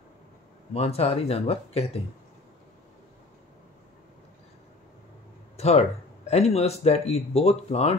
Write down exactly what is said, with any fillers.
मांसाहारी जानवर कहते हैं। Third, animals that eat both plants